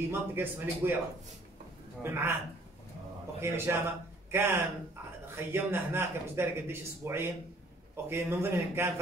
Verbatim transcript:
في منطقة اسمها القويرة بمعان. اوكي نشامة كان خيمنا هناك مش داري قديش اسبوعين. اوكي من ضمنهم كان